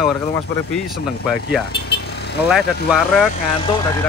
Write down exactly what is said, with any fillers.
Warga ketemu Mas Perbi seneng bahagia. Ngeleh dari wareg, ngantuk dari